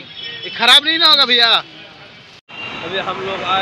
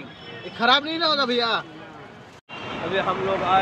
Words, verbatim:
ये खराब नहीं ना होगा भैया? अभी हम लोग आए